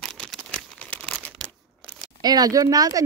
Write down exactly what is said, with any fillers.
Đây là Jonas